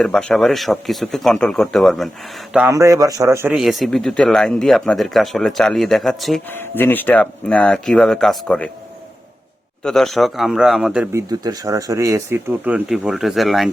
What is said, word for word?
বাসাবাড়ির সবকিছুকে কন্ট্রোল করতে পারবেন। তো আমরা এবার সরাসরি এসি বিদ্যুতের লাইন দিয়ে আপনাদেরকে আসলে চালিয়ে দেখাচ্ছি জিনিসটা কিভাবে কাজ করে। তো দর্শক, আমরা আমাদের বিদ্যুতের সরাসরি এসি টু টোয়েন্টি ভোল্টেজের লাইন